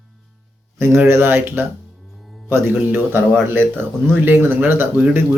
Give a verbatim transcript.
നിങ്ങളുടേതായിട്ടുള്ള, ഇപ്പോൾ അതികളിലോ തറവാടിലോ ഒന്നുമില്ലെങ്കിൽ നിങ്ങളുടെ വീട്